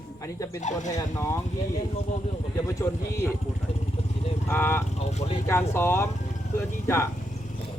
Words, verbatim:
อันนี้จะเป็นตัวแทนน้องที่เยาวชนที่มีการซ้อมเพื่อที่จะ